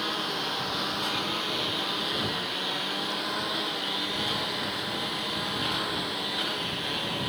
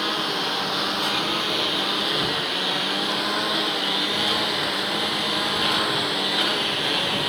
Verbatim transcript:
(no speech)